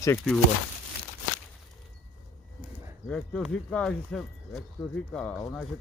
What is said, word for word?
ty vole. Jak to říká, že se, jak to říká, ona, že